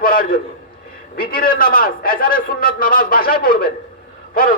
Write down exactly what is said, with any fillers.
পড়ার জন্য। বিতিরের নামাজ এশারের সুন্নাত নামাজ বাসায় পড়বেন।